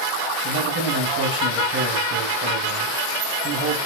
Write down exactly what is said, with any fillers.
So that's been an unfortunate affair for quite a while. We hope